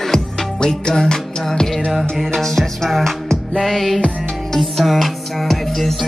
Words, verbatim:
Wake up, get up, get up, stretch my legs, eat some breakfast.